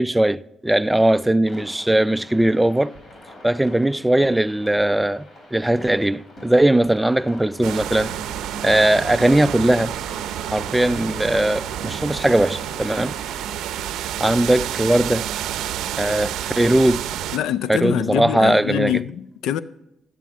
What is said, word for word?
شوية، يعني آه سنّي مش مش كبير الأوفر، لكن باميل شوية لل للحاجات القديمة، زي إيه مثلًا؟ عندك أم كلثوم مثلًا، آآ أغانيها كلّها حرفيًا ما شُفتش حاجة وحشة، تمام؟ عندك وردة، آآ فيروز، لا انت كده فيروز هتجيب لي بصراحة جميلة جدًا. اغاني كده